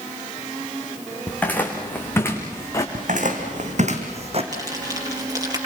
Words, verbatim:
(no speech)